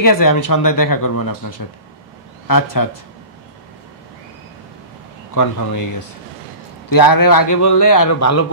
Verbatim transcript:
ঠিক আছে আমি সন্ধ্যায় দেখা করব না আপনার সাথে আচ্ছা আচ্ছা কনফার্ম হয়ে গেছে তুই আরে আগে বললে আরো ভালো